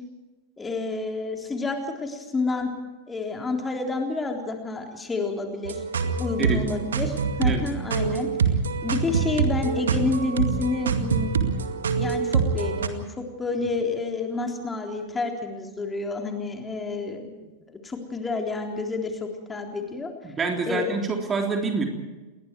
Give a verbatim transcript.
Eee, sıcaklık açısından, eee, Antalya'dan biraz daha şey olabilir, uygun Serin. olabilir. Hı Evet. hı, aynen. Bir de şeyi ben Ege'nin denizini, ımm, yani çok beğeniyorum. Çok böyle, eee, masmavi, tertemiz duruyor. Hani, eee, çok güzel yani göze de çok hitap ediyor. Ben de zaten Eee çok fazla bilmiyorum.